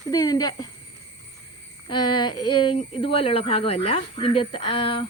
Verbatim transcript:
ഇത് ഇതിൻ്റെ ഇതുപോലെയുള്ള ഭാഗമല്ല, ഇതിൻ്റെ